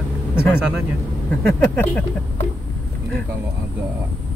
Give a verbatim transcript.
suasananya. Ini kalau agak